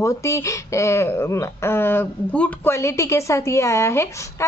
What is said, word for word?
बहुत ही good quality के साथ ये आया है।